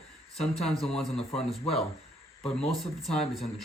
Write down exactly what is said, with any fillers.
Sometimes the ones on the front as well, but most of the time it's on the